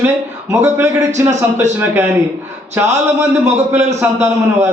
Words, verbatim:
మగపిల్లకి ఇచ్చిన సంతోషమే. కానీ చాలా మంది మగపిల్లల సంతానం అని వారు